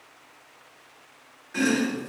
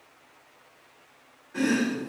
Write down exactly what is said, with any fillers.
(no speech)